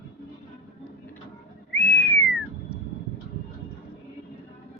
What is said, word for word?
(no speech)